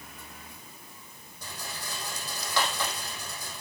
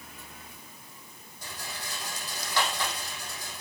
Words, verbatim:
(no speech)